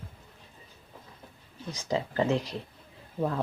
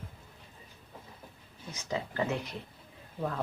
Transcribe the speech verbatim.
इस टाइप का देखिए। वाह,